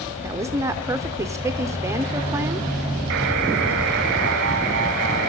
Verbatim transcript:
Now isn't that perfectly spick and span for a plan?